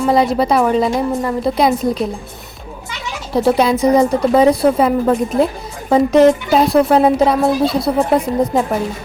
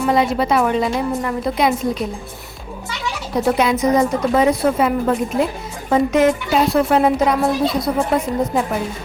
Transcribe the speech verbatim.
मला अजिबात आवडला नाही म्हणून आम्ही तो कॅन्सल केला. तर तो कॅन्सल झाला तर बरेच सोफे आम्ही बघितले, पण ते त्या सोफ्यानंतर आम्हाला दुसरा सोफा पसंतच नाही पडला.